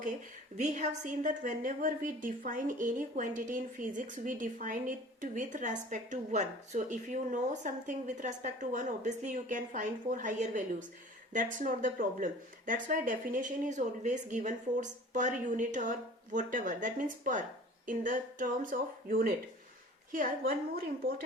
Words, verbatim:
Okay, we have seen that whenever we define any quantity in physics, we define it with respect to one. So if you know something with respect to one, obviously you can find for higher values. That's not the problem. That's why definition is always given for per unit or whatever. That means per in the terms of unit. Here, one more important